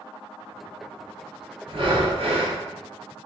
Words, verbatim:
(no speech)